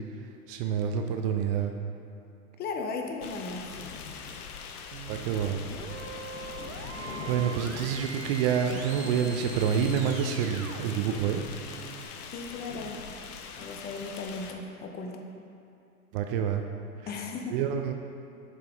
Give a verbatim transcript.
si me das la oportunidad. Claro, ahí te lo mando. Va que va. Bueno, pues entonces yo creo que ya no me voy a iniciar, pero ahí me mandas el, el dibujo, ¿eh? Sí, claro. Va a ser un talento oculto. Va que va.